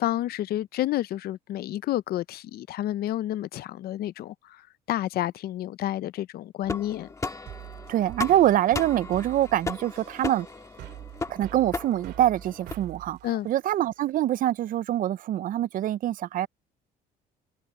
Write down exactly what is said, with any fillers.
方是这真的就是每一个个体，他们没有那么强的那种大家庭纽带的这种观念。对，而且我来了就是美国之后，我感觉就是说他们可能跟我父母一代的这些父母哈，我嗯。觉得他们好像并不像就是说中国的父母，他们觉得一定小孩